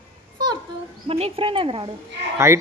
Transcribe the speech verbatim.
Fourth. మరి నీకు friend ఏంది రాడు? హైట్